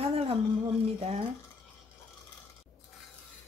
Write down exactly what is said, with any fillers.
하나를 한번 봅니다.